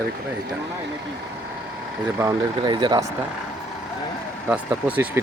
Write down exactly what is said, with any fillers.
এটা এই যে বাউন্ডারি করে এই যে রাস্তা রাস্তা পঁচিশ ফিট